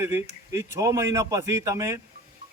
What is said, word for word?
એ છ મહિના પછી તમે